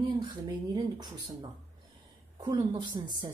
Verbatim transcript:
نخدم عينينا ديك فوسنا كل النفس نسى